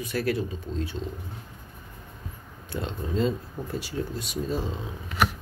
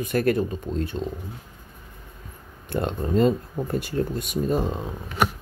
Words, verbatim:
세 개 정도 보이죠. 자, 그러면 한번 배치를 해보겠습니다.